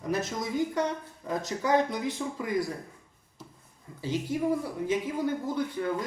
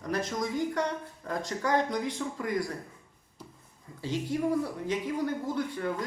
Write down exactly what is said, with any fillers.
на чоловіка чекають нові сюрпризи. Які вони, які вони будуть, ви